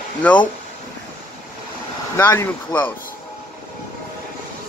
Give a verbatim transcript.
Nope. Not even close.